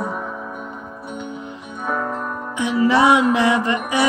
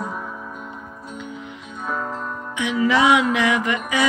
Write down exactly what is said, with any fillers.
And I'll never ever